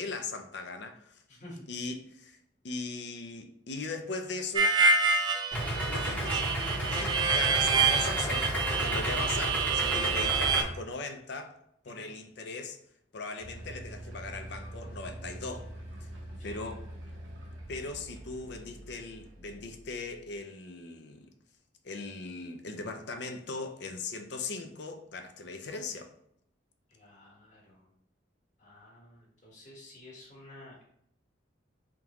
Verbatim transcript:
la santa gana. Y, y, y después de eso... banco noventa, por el interés probablemente le tengas que pagar al banco noventa y dos. Pero, pero si tú vendiste el, vendiste el, el, el departamento en ciento cinco, ganaste la diferencia. Claro. Ah, entonces sí es una...